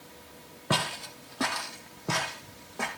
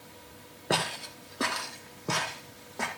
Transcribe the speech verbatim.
(no speech)